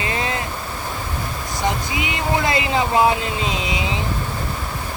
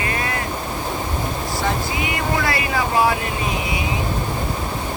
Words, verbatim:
సజీవుడైన వానిని